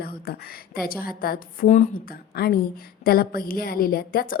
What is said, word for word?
होता, त्याच्या हातात फोन होता आणि त्याला पहिले आलेल्या त्याच